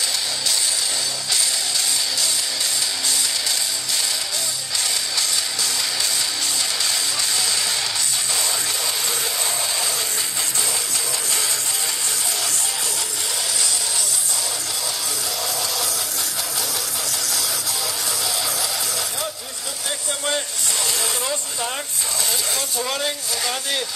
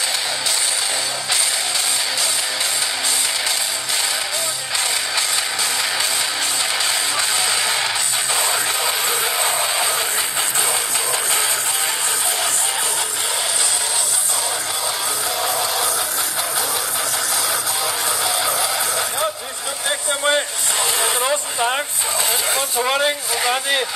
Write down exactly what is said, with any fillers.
Großen Dank an Sponsoring und an die